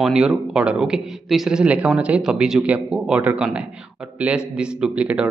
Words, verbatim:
On your order. Okay, तो इस तरह से लिखा होना चाहिए, तभी जो कि आपको ऑर्डर करना है। और प्लेस दिस डुप्लीकेट ऑर्डर